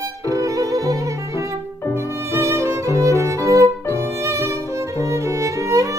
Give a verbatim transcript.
(no speech)